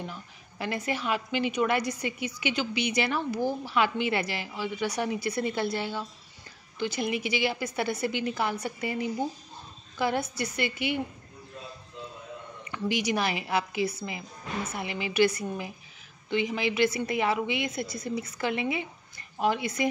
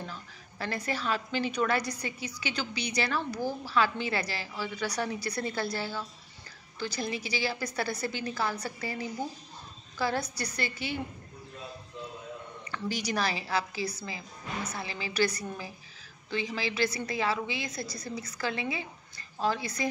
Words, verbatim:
ना, मैंने इसे हाथ में निचोड़ा है जिससे कि इसके जो बीज है ना वो हाथ में ही रह जाए और रसा नीचे से निकल जाएगा। तो छलनी की जगह आप इस तरह से भी निकाल सकते हैं नींबू का रस, जिससे कि बीज ना आए आपके इसमें मसाले में, ड्रेसिंग में। तो ये हमारी ड्रेसिंग तैयार हो गई है, इसे अच्छे से मिक्स कर लेंगे और इसे